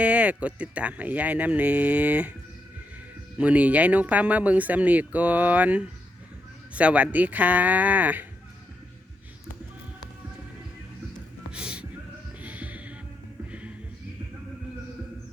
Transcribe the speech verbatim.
กดติดตามให้ยายน้ำเนมื้อนี้ยายนกพามาเบิ่งสำนีก่อนสวัสดีค่ะ